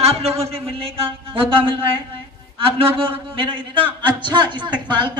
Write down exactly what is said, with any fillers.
आप लोगों से मिलने का मौका मिल रहा है। आप लोग मेरा इतना अच्छा इस्तकबाल